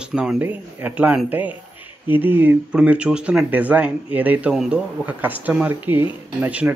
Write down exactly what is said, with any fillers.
చూస్తున్నామండి. ఎట్లా అంటే ఇది ఇప్పుడు మీరు చూస్తున్న డిజైన్ ఏదైతే ఉందో ఒక కస్టమర్కి నచ్చినట్టు